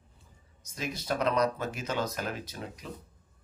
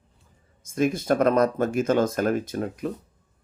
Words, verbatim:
శ్రీకృష్ణ పరమాత్మ గీతలో సెలవిచ్చినట్లు